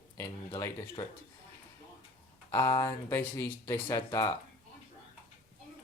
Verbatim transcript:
in the Lake District. And basically they said that